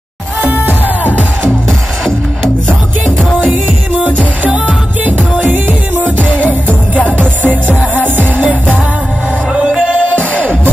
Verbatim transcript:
रोके कोई मुझे, रोके कोई मुझे, तुम क्या मुझसे चाहा से मिटा